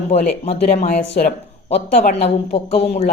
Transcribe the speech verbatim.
പോലെ മധുരമായ സ്വരം, ഒത്തവണ്ണവും പൊക്കവുമുള്ള